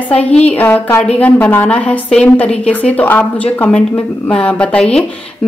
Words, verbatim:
ऐसा ही कार्डिगन बनाना है सेम तरीके से तो आप मुझे कमेंट में बताइए।